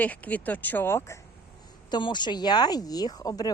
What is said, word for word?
Тих квіточок, тому що я їх обриваю.